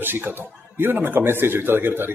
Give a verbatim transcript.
しいかというようななんかメッセージをいただけるとあり